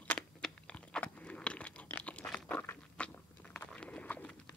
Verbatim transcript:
(no speech)